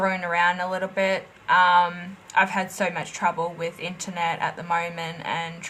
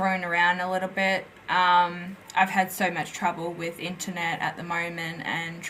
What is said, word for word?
thrown around a little bit. Um, I've had so much trouble with internet at the moment and